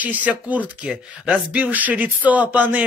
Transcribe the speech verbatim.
куртке, разбивший лицо о панель.